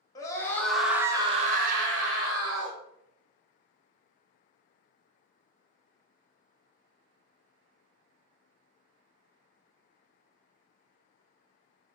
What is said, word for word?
(no speech)